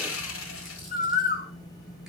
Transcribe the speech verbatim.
(no speech)